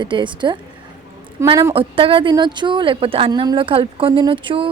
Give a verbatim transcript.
Taste మనం ఒత్తగా తినొచ్చు, లేకపోతే అన్నంలో కలుపుకొని తినొచ్చు.